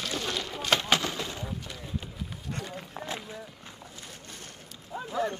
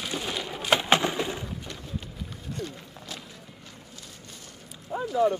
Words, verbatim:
I'm not a